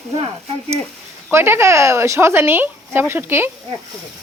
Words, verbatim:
কয় টাকা শ জানি চাপা শুটকি?